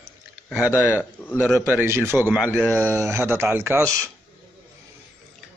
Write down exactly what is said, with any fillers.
هذا الروبير يجي الفوق مع هذا تاع الكاش.